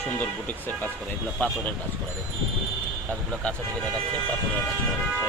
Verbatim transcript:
সুন্দর বুটিক্সের কাজ করা, এগুলো পাথরের কাজ করা। দেখুন কাজগুলো কাছে থেকে দেখাচ্ছে, পাথরের কাজ করা।